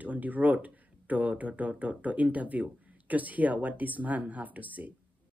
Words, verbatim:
on the road to, to, to, to, to interview. Just hear what this man have to say.